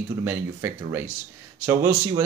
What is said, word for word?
to the manufacturer race. So we'll see what